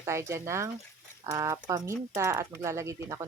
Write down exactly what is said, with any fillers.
tayo dyan ng uh, paminta at maglalagay din ako